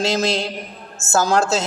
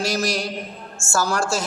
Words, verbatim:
में समर्थ